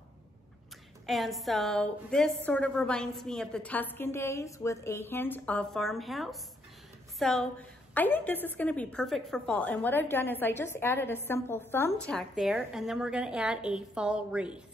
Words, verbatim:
And so this sort of reminds me of the Tuscan days with a hint of farmhouse. So I think this is gonna be perfect for fall. And what I've done is I just added a simple thumbtack there, and then we're gonna add a fall wreath.